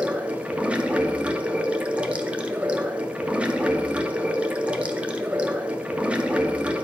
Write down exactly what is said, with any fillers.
(no speech)